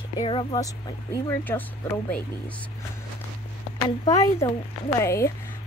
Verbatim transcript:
care of us when we were just little babies. And by the way,